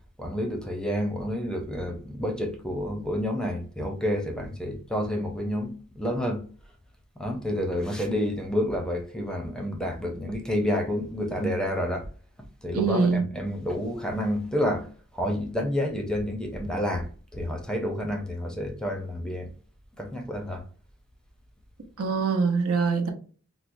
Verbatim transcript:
quản lý được thời gian, quản lý được uh, budget của của nhóm này thì ok, thì bạn sẽ cho thêm một cái nhóm lớn hơn. Đó, thì từ từ nó sẽ đi từng bước là vậy. Khi mà em đạt được những cái K P I của người ta đề ra rồi đó thì lúc ừ. đó là em em đủ khả năng, tức là họ đánh giá dựa trên những gì em đã làm, thì họ thấy đủ khả năng thì họ sẽ cho em làm pê em, cất nhắc lên thôi. Ờ, rồi tập